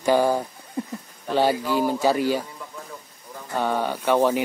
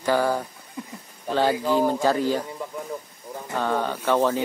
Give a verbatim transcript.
kita lagi mencari ya uh, kawan ini.